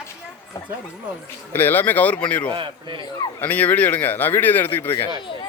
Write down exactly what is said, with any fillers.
இல்லை எல்லாமே கவர் பண்ணிடுவோம். நீங்கள் வீடியோ எடுங்க, நான் வீடியோ தான் எடுத்துக்கிட்டு இருக்கேன்.